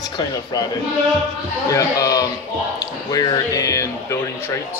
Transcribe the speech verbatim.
It's Cleanup Friday. Yeah, um, we're in building traits.